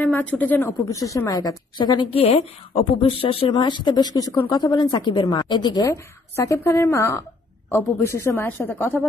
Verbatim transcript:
মা ছুটে যান অপু বিশ্বাসের মায়ের কাছে। সেখানে গিয়ে অপু বিশ্বাসের মায়ের সাথে বেশ কিছুক্ষণ কথা বলেন সাকিবের মা। এদিকে সাকিব খানের মা অপু বিশ্বাসের মায়ের সাথে কথা